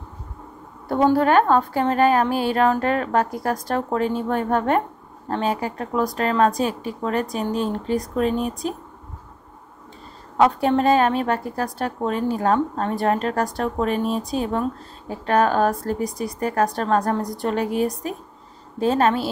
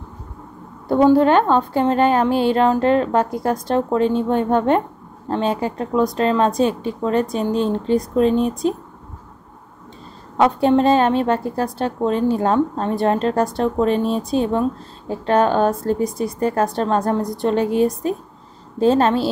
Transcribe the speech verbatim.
তো বন্ধুরা অফ ক্যামেরায় আমি এই রাউন্ডের বাকি কাজটাও করে নিব। এভাবে আমি এক একটা ক্লোস্টারের মাঝে একটি করে চেন দিয়ে ইনক্রিজ করে নিয়েছি। অফ ক্যামেরায় আমি বাকি কাজটা করে নিলাম, আমি জয়েন্টের কাজটাও করে নিয়েছি এবং একটা স্লিপ স্টিচ দিয়ে কাজটার মাঝামাঝি চলে গিয়েছি। দেন আমি